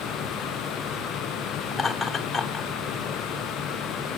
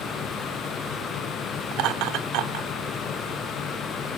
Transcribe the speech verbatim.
(no speech)